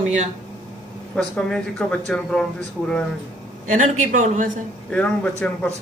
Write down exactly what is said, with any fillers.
ਕਮੀਆਂ ਬਸ ਕਮੀਆਂ ਜੀ, ਇੱਕ ਬੱਚਿਆਂ ਨੂੰ ਪ੍ਰੋਬਲਮ ਸੀ ਸਕੂਲ ਵਾਲਿਆਂ ਨੂੰ। ਇਹਨਾਂ ਨੂੰ ਕੀ ਪ੍ਰੋਬਲਮ ਹੈ ਸਰ? ਇਹਨਾਂ ਨੂੰ ਬੱਚਿਆਂ ਨੂੰ